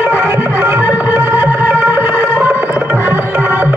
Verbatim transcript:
(no speech)